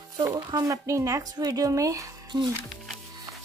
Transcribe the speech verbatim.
सो so, हम अपनी next video में